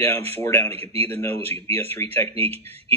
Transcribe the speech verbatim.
down, four down. He can be the nose. He can be a three technique. He